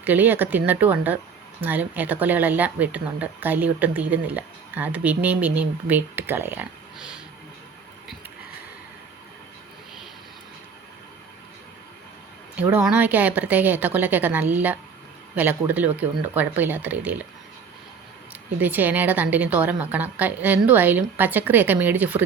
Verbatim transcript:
കിളിയൊക്കെ തിന്നിട്ടുമുണ്ട്, എന്നാലും ഏത്തക്കൊലകളെല്ലാം വെട്ടുന്നുണ്ട്. കലി ഒട്ടും തീരുന്നില്ല, അത് പിന്നെയും പിന്നെയും വെട്ടിക്കളയാണ്. ഇവിടെ ഓണമൊക്കെ ആയപ്പോഴത്തേക്ക് ഏത്തക്കൊലക്കൊക്കെ നല്ല വില കൂടുതലുമൊക്കെ ഉണ്ട്, കുഴപ്പമില്ലാത്ത രീതിയിൽ. ഇത് ചേനയുടെ തണ്ടിന് തോരൻ വെക്കണം. എന്തുമായാലും പച്ചക്കറിയൊക്കെ മേടിച്ച് ഫ്രിഡ്ജ്